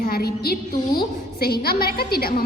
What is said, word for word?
hari itu sehingga mereka tidak